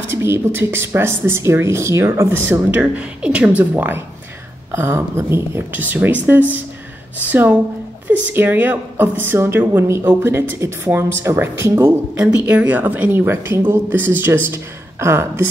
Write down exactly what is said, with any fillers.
to be able to express this area here of the cylinder in terms of y. Um, let me just erase this. So this area of the cylinder, when we open it, it forms a rectangle, and the area of any rectangle, this is just uh, this